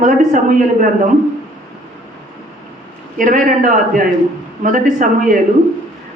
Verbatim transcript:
మొదటి సమూయేలు గ్రంథం ఇరవై రెండవ అధ్యాయం. మొదటి సమూయేలు